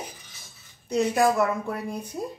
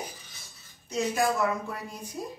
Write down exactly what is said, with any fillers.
তেলটাও গরম করে নিয়েছি।